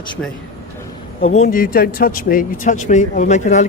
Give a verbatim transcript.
Touch me. I warn you, don't touch me. You touch me, I will make an allegation.